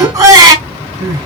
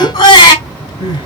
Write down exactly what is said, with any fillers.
(no speech)